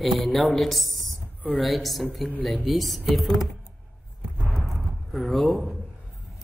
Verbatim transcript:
And now let's write something like this: f row